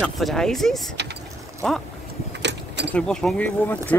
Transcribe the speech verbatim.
Not for daisies. What? So what's wrong with you, woman?